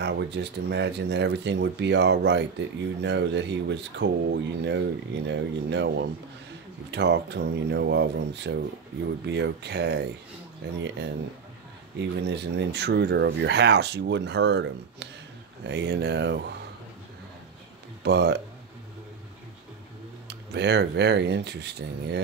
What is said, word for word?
I would just imagine that everything would be all right, that you know that he was cool, you know, you know, you know him, you've talked to him, you know of him, so you would be okay. And, you, and even as an intruder of your house, you wouldn't hurt him, you know. But very, very interesting, yeah.